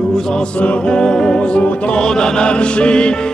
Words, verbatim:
Nous en serons autant d'anarchie